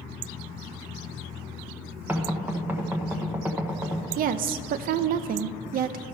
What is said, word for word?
Yes, but found nothing, yet